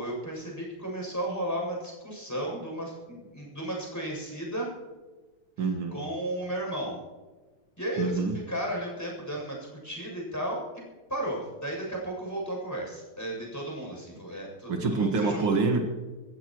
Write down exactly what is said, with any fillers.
eu percebi que começou a rolar uma discussão de uma, de uma desconhecida uhum. com o meu irmão. E aí eles uhum. ficaram ali um tempo dando uma discutida e tal, e parou. Daí daqui a pouco voltou a conversa. É, de todo mundo, assim. É, todo, Foi tipo um tema polêmico?